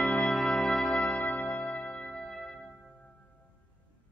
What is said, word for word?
(no speech)